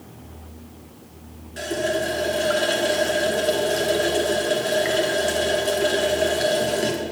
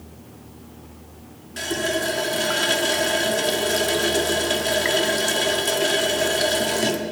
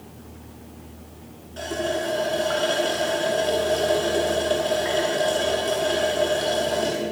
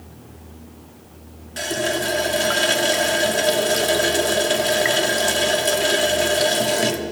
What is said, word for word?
(no speech)